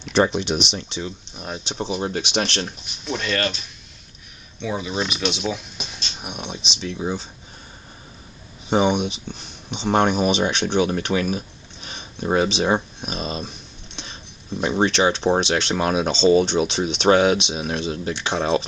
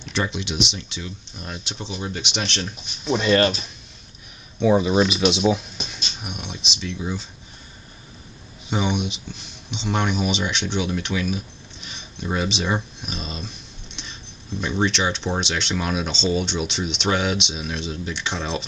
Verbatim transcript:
directly to the sink tube. Uh, a typical ribbed extension would have more of the ribs visible, uh, like this V-groove. So the, the mounting holes are actually drilled in between the, the ribs there. Uh, my recharge port is actually mounted in a hole drilled through the threads, and there's a big cutout